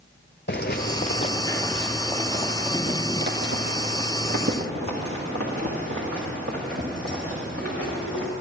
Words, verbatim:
(no speech)